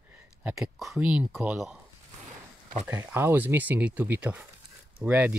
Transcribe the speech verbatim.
like a cream color. Okay, I was missing a little bit of red